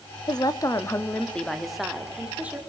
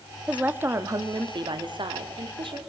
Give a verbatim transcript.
His left arm hung limply by his side, and Fisher